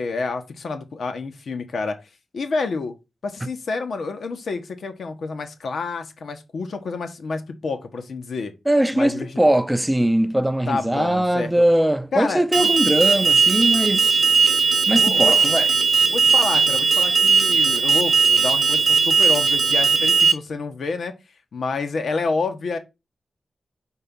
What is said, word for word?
é aficionado em filme, cara. E, velho, pra ser sincero, mano, eu, eu não sei, você quer o quê? Uma coisa mais clássica, mais cult, uma coisa mais, mais pipoca, por assim dizer? Eu acho que mais, mais pipoca, assim, pra dar uma tá risada. Bom, cara, pode ser até algum drama, assim, mas... mais pipoca, vai. Vou te falar, cara, vou te falar que... eu vou dar uma coisa super óbvia aqui, acho até difícil você não ver, né? Mas ela é óbvia...